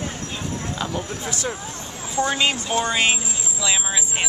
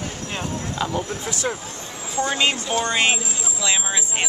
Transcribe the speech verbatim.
Yeah. I'm open for service. Horny, boring, glamorous aliens.